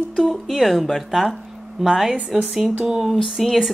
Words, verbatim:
e âmbar, tá? Mas eu sinto sim esse